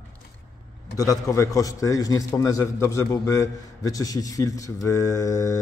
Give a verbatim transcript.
dodatkowe koszty. Już nie wspomnę, że dobrze byłoby wyczyścić filtr w